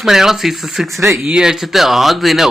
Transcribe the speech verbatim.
Malayalam season സിക്സിലെ ഈ ആഴ്ചത്തെ ആദ്യ ദിന